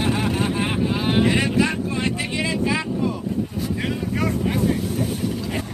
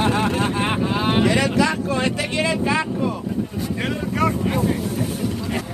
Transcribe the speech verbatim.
Quiere el casco, este quiere el casco. Quiere el casco.